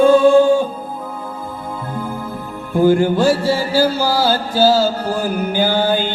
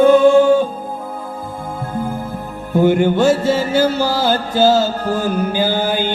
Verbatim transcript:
पूर्वजन्माच्या पुण्याई